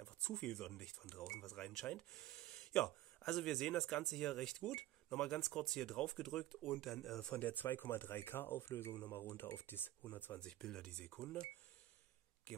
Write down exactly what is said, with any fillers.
einfach zu viel Sonnenlicht von draußen, was reinscheint. Ja, also wir sehen das Ganze hier recht gut. Nochmal ganz kurz hier drauf gedrückt und dann äh, von der zwei Komma drei K Auflösung nochmal runter auf die hundertzwanzig Bilder die Sekunde.